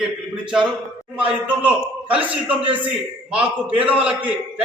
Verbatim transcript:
పిలుపునిచ్చారు. మా యుద్ధంలో కలిసి యుద్ధం చేసి మాకు పేదవాళ్ళకి